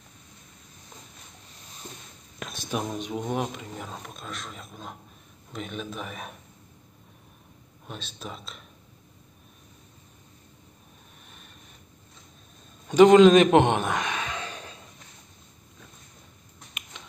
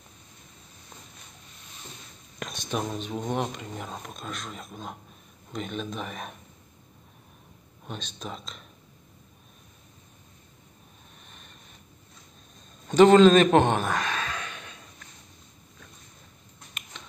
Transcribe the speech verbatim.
Стану з вугла, примірно покажу, як воно виглядає. Ось так. Доволі непогано.